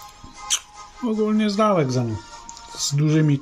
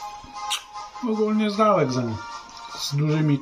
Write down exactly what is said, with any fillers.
Ogólnie zdał egzamin z dużymi